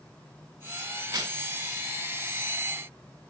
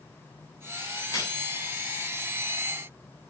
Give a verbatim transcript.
(no speech)